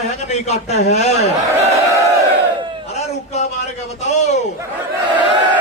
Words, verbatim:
है कि नहीं काटता है? अरे रुक्का मारेगा बताओ।